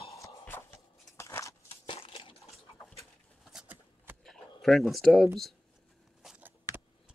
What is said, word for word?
Franklin Stubbs.